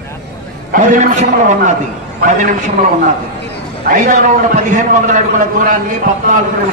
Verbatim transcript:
పది నిమిషంలో ఉన్నది పది నిమిషంలో ఉన్నది ఐదో రౌండ్ పదిహేను వందల అడుగుల దూరాన్ని పద్నాలుగు